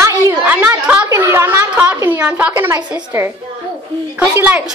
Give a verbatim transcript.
Not you. I'm not talking to you. I'm not talking to you. I'm talking to my sister. Cause she like.